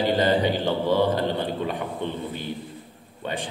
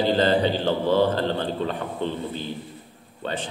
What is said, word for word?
La ilaha illallah al-malikul haqqul mubin wa